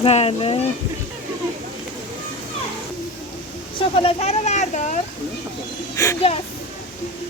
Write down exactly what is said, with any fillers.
بله شکلات رو بردار اینجاست